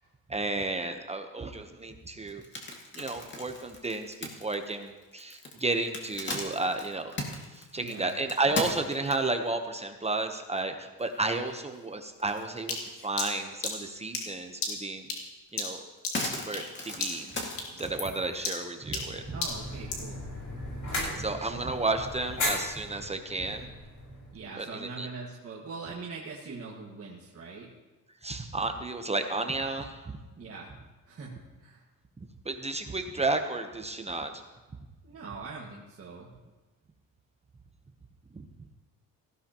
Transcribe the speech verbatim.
and I'll, I'll just need to, you know, work on things before I can get into, uh, you know, checking that. And I also didn't have like wow percent plus. I but I also was I was able to find some of the seasons within, you know, Super T V, that the one that I shared with you with. Oh, okay, cool. So I'm gonna watch them as soon as I can. Yeah, But so in I'm the not mean, gonna spoil. Well, I mean, I guess you know who wins, right? uh, it was like Anya. Yeah. But did she quit drag or did she not? No, I don't think so.